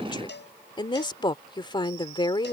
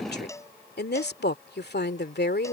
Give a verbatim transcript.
In this book, you find the very